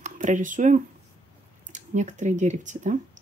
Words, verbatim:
прорисуем некоторые деревца, да?